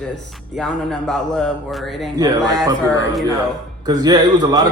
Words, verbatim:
just y'all don't know nothing about love or it ain't gonna yeah, last like or love, you know. Yeah. Cause yeah, it was a lot of